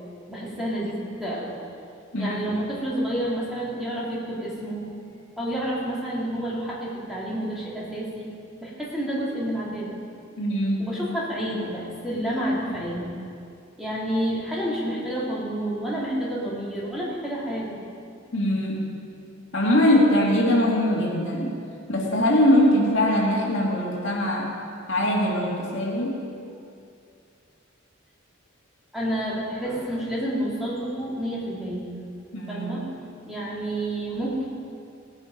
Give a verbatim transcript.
باحسها لذيذة أوي. يعني إمم. لمّا طفل صغير مثلًا يعرف يكتب اسمه، أو يعرف مثلًا إن هو له حق في التعليم وده شيء أساسي، باحس إن ده جزء من العدالة، اهم. وباشوفها في عيني، باحس اللمعة دي في عيني. يعني حاجة مش محتاجة قانون ولا محتاجة ضمير ولا محتاجة حاجة. إمم. عمومًا اللي بتعمليه ده مهم جدًا، بس هل ممكن فعلًا نحلم بمجتمع عادل ومتساوي؟ أنا باحس مش لازم نوصل له مية في المية، فاهمة؟ إمم. يعني ممكن